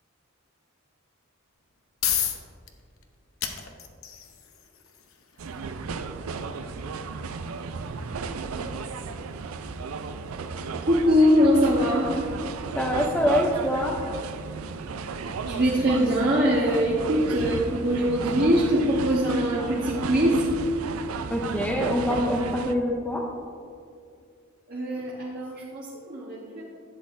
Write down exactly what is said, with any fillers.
Coucou, non, ça va? Ça va, ça va, et toi? Je vais très bien. Euh, écoute, euh, pour aujourd'hui, je te propose un petit quiz. Ok, on va, on va parler de quoi? Euh, alors, je pensais qu'on aurait pu